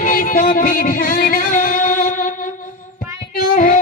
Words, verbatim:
संविधान